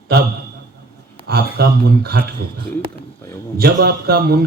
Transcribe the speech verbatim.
तब आपका मुनखट होगा। जब आपका मुन